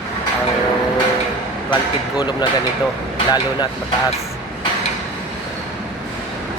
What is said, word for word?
ang planted column na ganito, lalo na at mataas.